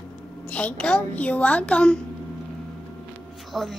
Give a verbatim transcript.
Take out, you're welcome. For